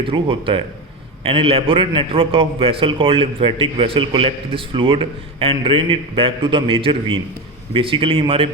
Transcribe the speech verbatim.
Through होता है। An elaborate network of vessel called lymphatic vessel collect this fluid and drain it back to the major vein। Basically हमारे